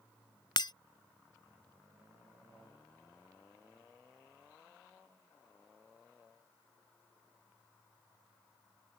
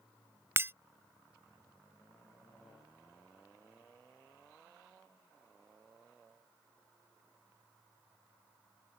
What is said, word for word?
(no speech)